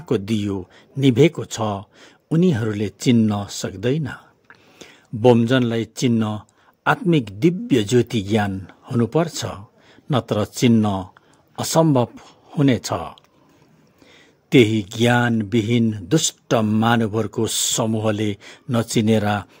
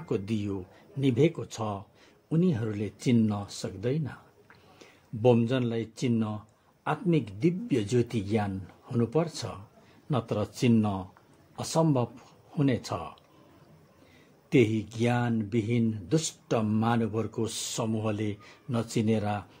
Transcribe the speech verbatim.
को दियो निभेको छ उनीहरूले चिन्न सक्दैन। बोमजनलाई चिन्न आत्मिक दिव्य ज्योति ज्ञान हुनुपर्छ, नत्र चिन्न असम्भव हुनेछ। त्यही ज्ञानविहीन दुष्ट मानवहरूको समूहले नचिनेर